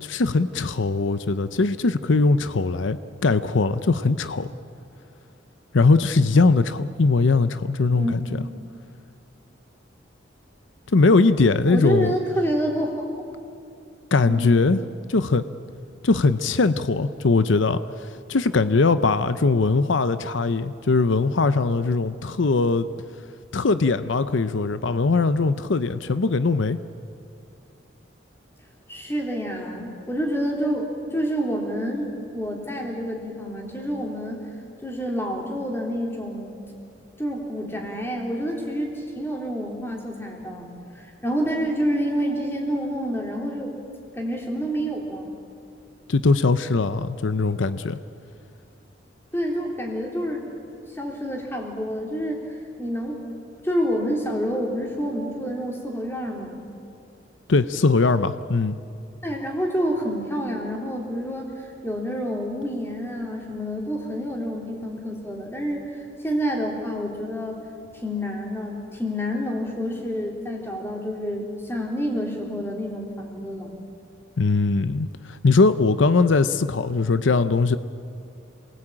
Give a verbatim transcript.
就是很丑，我觉得其实就是可以用丑来概括了，就很丑。然后就是一样的丑，一模一样的丑，就是那种感觉，就没有一点那种感觉，就很就很欠妥。就我觉得，就是感觉要把这种文化的差异，就是文化上的这种特特点吧，可以说是把文化上这种特点全部给弄没。是的呀，我就觉得就就是我们我在的这个地方嘛，其实我们。就是老旧的那种，就是古宅，我觉得其实挺有这种文化色彩的。然后，但是就是因为这些弄弄的，然后就感觉什么都没有了。就都消失了，就是那种感觉。对，就感觉就是消失的差不多了。就是你能，就是我们小时候，我不是说我们住的那种四合院吗？对，四合院吧，嗯。对，然后就很漂亮，然后比如说有那种屋檐啊什么的，都很有这种地方特色的。但是现在的话，我觉得挺难的，挺难能说是再找到就是像那个时候的那种房子了。嗯，你说我刚刚在思考，就是说这样的东西